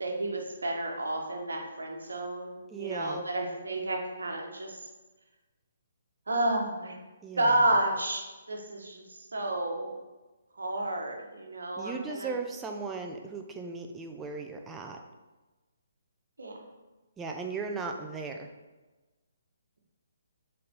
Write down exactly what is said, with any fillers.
that he was better off in that friend zone, you know, Yeah. but I think I kinda just oh my Yeah. gosh, this is just so hard, you know, You I'm deserve I'm someone who can meet you where you're at. Yeah. Yeah, and you're not there.